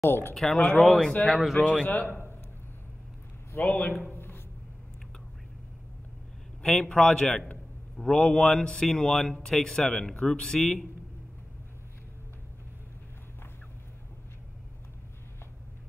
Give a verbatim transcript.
Hold. Camera's rolling. Set, Camera's rolling. Up. Rolling. Paint project. Roll one, scene one, take seven. Group C.